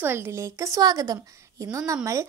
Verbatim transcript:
വേൾഡിലേക്ക് സ്വാഗതം. ഇന്ന് നമ്മൾ